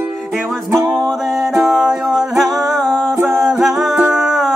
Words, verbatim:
It was more than all your love.